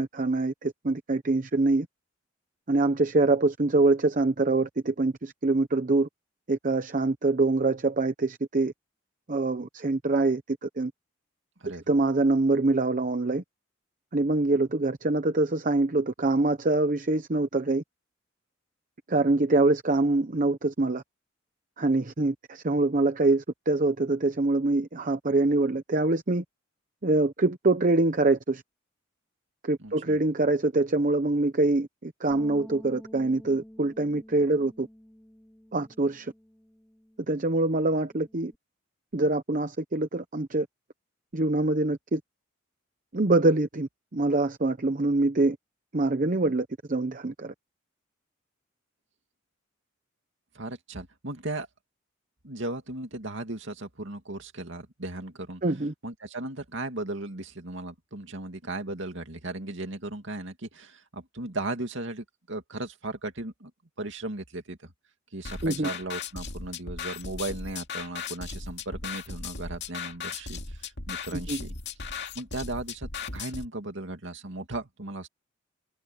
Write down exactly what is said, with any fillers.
खाणं आहे. त्याच्यामध्ये काही टेन्शन नाहीये. आणि आमच्या शहरापासून जवळच्याच अंतरावरती ते पंचवीस किलोमीटर दूर एका शांत डोंगराच्या पायथ्याशी ते अ, सेंटर आहे तिथं ते. अरे तिथं वाह! माझा नंबर मी लावला ऑनलाईन आणि मग गेलो होतो. घरच्यांना तर तसं सांगितलं होतं. कामाचा विषयच नव्हता काही. कारण की त्यावेळेस काम नव्हतंच मला आणि त्याच्यामुळे मला काही सुट्ट्याच होत्या, तर त्याच्यामुळे मी हा पर्याय निवडला. त्यावेळेस मी अ, क्रिप्टो ट्रेडिंग करायचो. क्रिप्टो अच्छा. ट्रेडिंग करायचो त्याच्यामुळं मग मी काही काम नव्हतो करत, काही नाही. तर फुल टाईम मी ट्रेडर होतो पाच वर्ष. तर त्याच्यामुळं मला वाटलं, की जर आपण असं केलं तर आमच्या जीवनामध्ये नक्कीच बदल येतील. मला असं वाटलं म्हणून मी ते मार्ग निवडला तिथे जाऊन ध्यान करायचा. फारच छान. मग त्या जेव्हा तुम्ही ते दहा दिवसाचा पूर्ण कोर्स केला ध्यान करून, हं, हं. मग त्याच्यानंतर काय बदल दिसले तुम्हाला? तुमच्यामध्ये काय बदल घडले? कारण की जेणेकरून काय आहे ना, की आप तुम्ही दहा दिवसासाठी क खरंच फार कठीण परिश्रम घेतले तिथं, की हं, सकाळी हं. चारला उठणं, पूर्ण दिवसभर मोबाईल नाही हाताळणं, कुणाशी संपर्क नाही ठेवणं, घरातल्या मेंबर्सशी, हं, हं. मित्रांशी. मग त्या दहा दिवसात काय नेमका बदल घडला असा मोठा तुम्हाला?